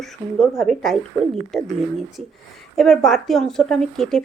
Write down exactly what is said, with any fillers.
সুন্দরভাবে টাইট করে গিঁটটা দিয়ে নিয়েছি। এবার বাড়তি অংশটা আমি কেটে